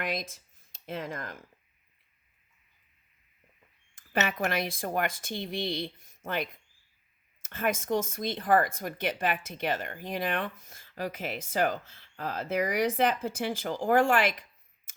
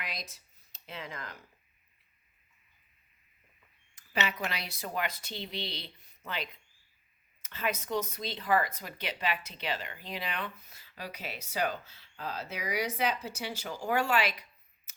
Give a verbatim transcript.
right? And um, back when I used to watch T V, like high school sweethearts would get back together, you know? Okay, so uh, there is that potential. Or like